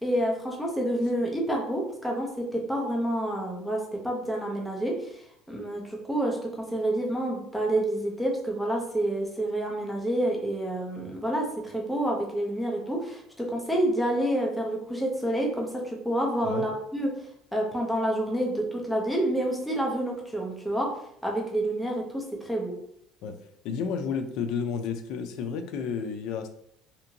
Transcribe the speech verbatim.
Et euh, franchement, c'est devenu hyper beau parce qu'avant, c'était pas vraiment, euh, voilà, c'était pas bien aménagé. Euh, du coup, euh, je te conseillerais vivement d'aller visiter parce que voilà, c'est c'est réaménagé et euh, voilà, c'est très beau avec les lumières et tout. Je te conseille d'y aller euh, vers le coucher de soleil, comme ça tu pourras voir Ouais. la vue euh, pendant la journée de toute la ville, mais aussi la vue nocturne, tu vois, avec les lumières et tout, c'est très beau. Ouais. Et dis-moi, je voulais te te demander, est-ce que c'est vrai qu'il y a